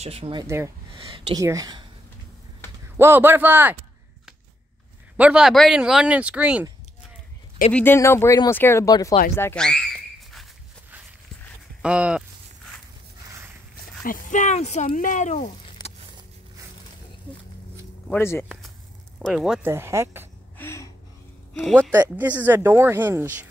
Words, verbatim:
just from right there to here. Whoa, butterfly! Butterfly, Brayden, run and scream. If you didn't know, Brayden was scared of the butterflies. That guy. Uh. I found some metal. What is it? Wait, what the heck? What the? This is a door hinge.